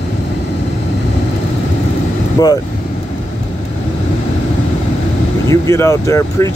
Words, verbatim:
But when you get out there preaching,